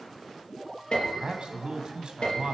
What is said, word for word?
Perhaps a little too spasmodic.